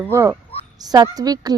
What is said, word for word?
व सात्विक